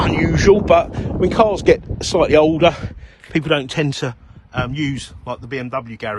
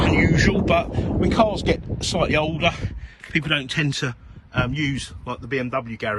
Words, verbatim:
usual, but when cars get slightly older, people don't tend to um, use like the B M W garage.